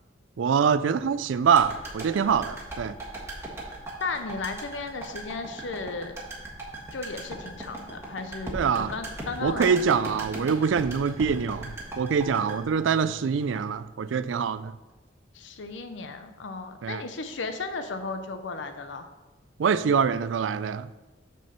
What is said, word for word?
我觉得还行吧，我觉得挺好的。对，那你来这边的时间是，就也是挺长的，还是？对啊，刚刚我可以讲啊，我又不像你那么别扭，我可以讲，我在这待了十一年了，我觉得挺好的。十一年哦，那对，你是学生的时候就过来的了？我也是幼儿园的时候来的呀。